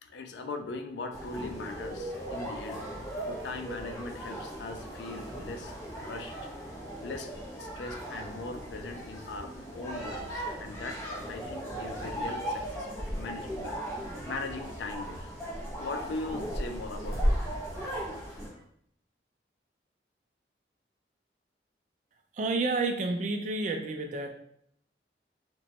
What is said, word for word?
It's about doing what truly matters in the end. Time management helps us feel less rushed, less stressed, and more present in our own lives. And that, I think, is the real success of managing managing time. What do you say more about it? Uh, yeah, I completely agree with that.